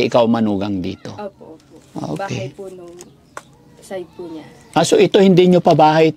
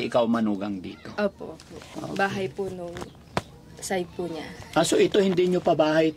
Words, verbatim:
Ikaw manugang dito? Opo. Okay. Bahay po nung side po niya. Ah, so ito hindi nyo pa bahay